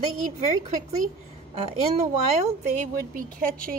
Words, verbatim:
They eat very quickly. Uh, in the wild, they would be catching